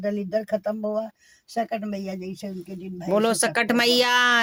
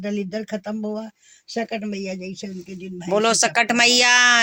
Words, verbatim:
दलिदर खत्म हुआ। सकट मैया जैसे उनके दिन भाई बोलो सकट मैया।